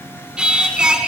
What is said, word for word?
(no speech)